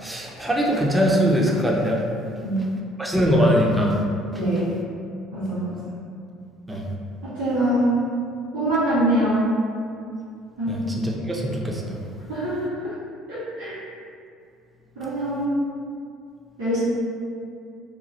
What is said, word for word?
파리도 괜찮을 수도 있을 것 같네요. 음. 맛있는 거 많으니까. 네, 맞아 맞아. 하여튼 꼭 만나네요. 네, 진짜 생겼으면 좋겠어요. 그러면 열심히